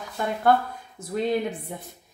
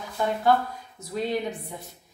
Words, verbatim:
بطريقه زوينه بزاف.